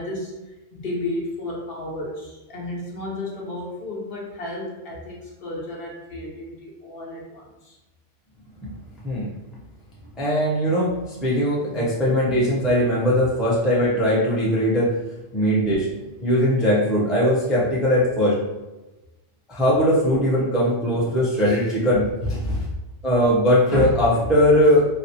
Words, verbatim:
this debate for hours, and it's not just about food but health, ethics, culture, and creativity all at once. Hmm. And you know, speaking of experimentations, I remember the first time I tried to recreate a meat dish using jackfruit. I was skeptical at first. How would a fruit even come close to a shredded chicken? Uh, but uh, after uh,